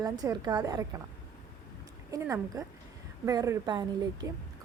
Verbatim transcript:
വെള്ളം ചേർക്കാതെ അരക്കണം. ഇനി നമുക്ക് വേറൊരു പാനിലേക്ക്